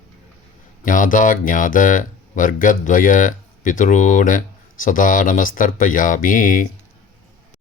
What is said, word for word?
ஞாதாஞாத வர்க்கத்வய பிதுॄன் சதா நமஸ்தர்ப்பயாமி.